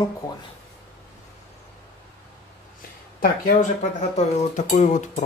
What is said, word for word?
Так, я уже подготовил вот такую вот пробку.